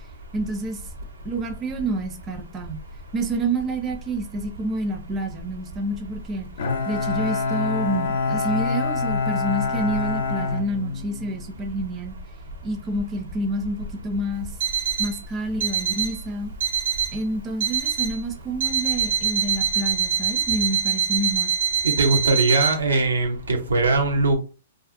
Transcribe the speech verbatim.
Entonces, lugar frío no descartado. Me suena más la idea que diste así como de la playa. Me gusta mucho porque, de hecho, yo he visto mm, así videos o personas que han ido a la playa en la noche y se ve súper genial. Y como que el clima es un poquito más, más cálido, hay brisa. Entonces me suena más como el de, el de la playa, ¿sabes? Me, me parece mejor. ¿Y te gustaría eh, que fuera un look